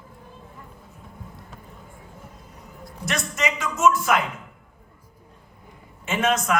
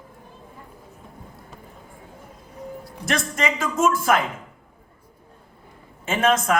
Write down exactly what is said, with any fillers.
Just take the good side. એના